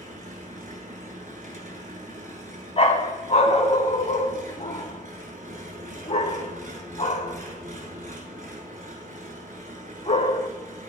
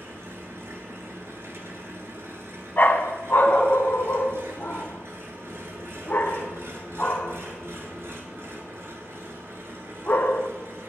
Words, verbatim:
(no speech)